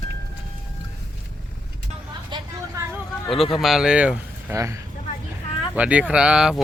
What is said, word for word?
ลูกเข้ามาเร็วสวัสดีครับสวัสดีครับ